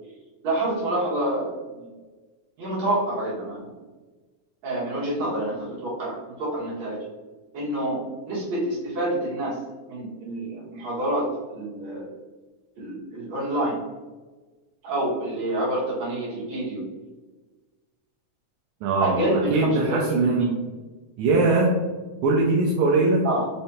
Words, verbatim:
لاحظت ملاحظة هي متوقعة أيضا، آه، من وجهة نظري أنا متوقع متوقع النتائج، إنه نسبة استفادة الناس من المحاضرات ال- ال- الأونلاين أو اللي عبر تقنية الفيديو اه أقل من اكيد خمسة بتحسن وثلاثين بالمية. مني. ياه، كل دي نسبة قليلة. آه